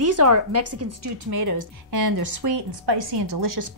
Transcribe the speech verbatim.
These are Mexican stewed tomatoes, and they're sweet and spicy and delicious.